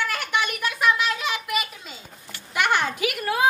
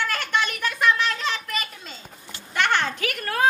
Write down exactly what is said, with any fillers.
दल इधर समय रहे पेट में ठीक नो।